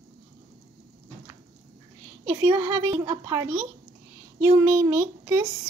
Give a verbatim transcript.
If you're having a party, you may make this